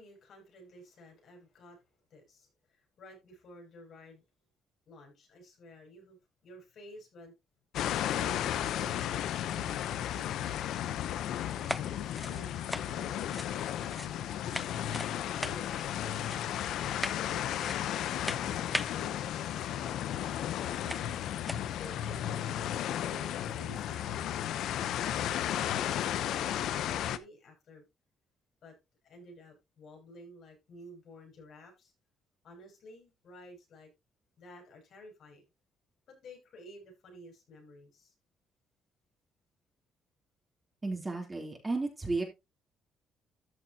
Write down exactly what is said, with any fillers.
You confidently said, "I've got this," right before the ride launched. I swear, you your face went after, but ended up wobbling like newborn giraffes. Honestly, rides like that are terrifying, but they create the funniest memories. Exactly. And it's weird